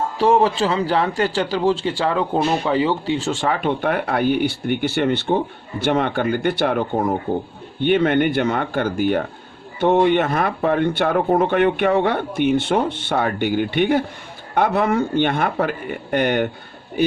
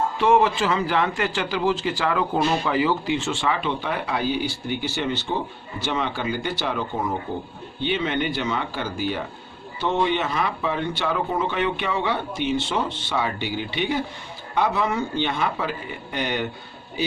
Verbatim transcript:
तो बच्चों हम जानते हैं चतुर्भुज के चारों कोणों का योग तीन सौ साठ होता है। आइए इस तरीके से हम इसको जमा कर लेते हैं चारों कोणों को। ये मैंने जमा कर दिया। तो यहाँ पर इन चारों कोणों का योग क्या होगा, तीन सौ साठ डिग्री। ठीक है, अब हम यहाँ पर ए,